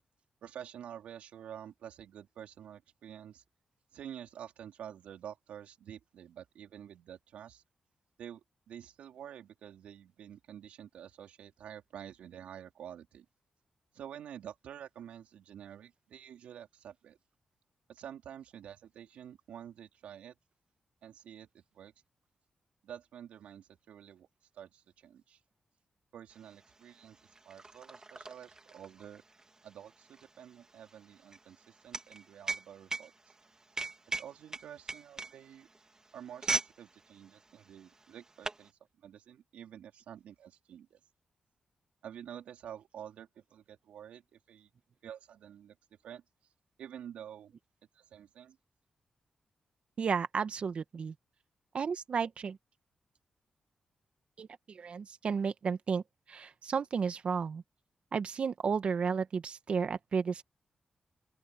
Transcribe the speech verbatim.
Professional reassurance plus a good personal experience. Seniors often trust their doctors deeply, but even with that trust, they they still worry because they've been conditioned to associate higher price with a higher quality. So when a doctor recommends a generic, they usually accept it. But sometimes with hesitation, once they try it and see it, it works, that's when their mindset really w- starts to change. Personal experience is powerful, especially for older adults who depend heavily on consistent and reliable results. It's also interesting how they are more sensitive to changes in the look or taste of medicine, even if something else changes. Have you noticed how older people get worried if a pill suddenly looks different, even though it's the same thing? Yeah, absolutely. Any slight change in appearance can make them think something is wrong. I've seen older relatives stare at predecessors